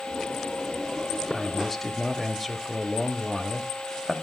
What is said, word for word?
Silence did not answer for a long while. At